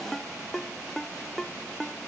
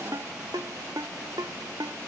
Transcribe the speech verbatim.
(no speech)